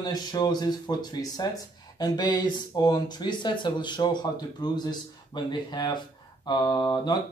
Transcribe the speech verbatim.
I'm going to show this for three sets, and based on three sets I will show how to prove this when we have uh, not